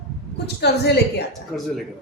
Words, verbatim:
कुछ कर्जे लेके आ जाए कर्जे लेके